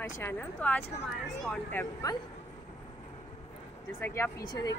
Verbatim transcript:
Channel. तो आज हमारे इस्कॉन टेम्पल, जैसा कि आप पीछे देख